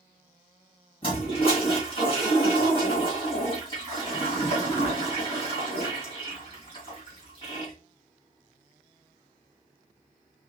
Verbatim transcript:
(no speech)